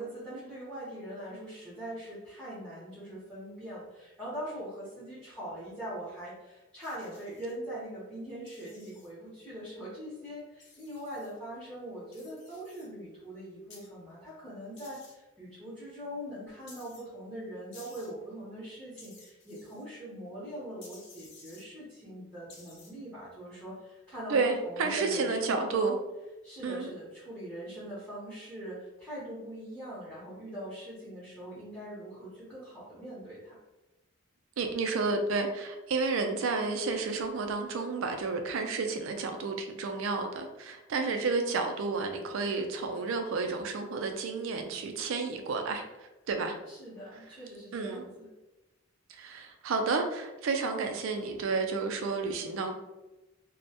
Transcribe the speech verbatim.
但是对于外地人来说实在是太难就是分辨了。然后当时我和司机吵了一架，我还差点被扔在那个冰天雪地里回不去的时候，这些意外的发生，我觉得都是旅途的一部分吧。它可能在旅途之中能看到不同的人，教会我不同的事情，也同时磨练了我解决事情的能力吧。就是说，看到不对，看同的人事情的角度，生中，是的，是嗯。的，处理人生的方式、态度不一样，然后遇到事情的时候应该如何去更好的面对它。你你说的对，因为人在现实生活当中吧，就是看事情的角度挺重要的。但是这个角度啊，你可以从任何一种生活的经验去迁移过来，对吧？是的，确实是这样嗯。子。好的，非常感谢你对就是说旅行当